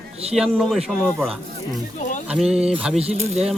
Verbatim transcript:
ছিয়ান্নব্বৈ চনৰ পৰা আমি ভাবিছিলোঁ যে